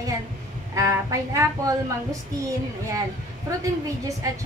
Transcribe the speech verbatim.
Ayan, uh, pineapple, mangosteen, ayan, fruit and veggies at